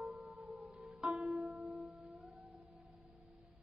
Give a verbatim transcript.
(no speech)